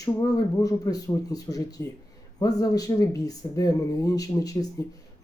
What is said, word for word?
відчували Божу присутність у житті. Вас залишили біси, демони і інші нечисні